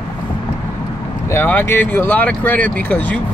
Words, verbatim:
Now, I gave you a lot of credit because you